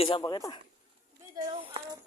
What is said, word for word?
Isang pa kita. Hindi, dalawang araw pa.